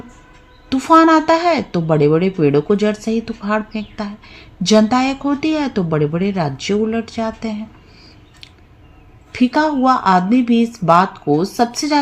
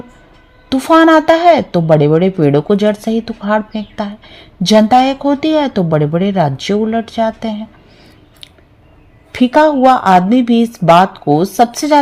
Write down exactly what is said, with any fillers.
तूफान आता है तो बड़े बड़े पेड़ों को जड़ सहित उखाड़ फेंकता है। जनता एक होती है तो बड़े बड़े राज्य उलट जाते हैं। फीका हुआ आदमी भी इस बात को सबसे ज्यादा